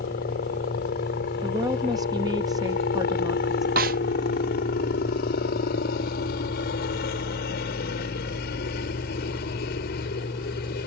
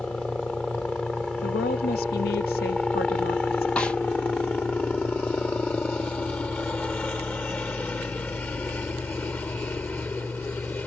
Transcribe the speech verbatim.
The world must be made safe for democracy.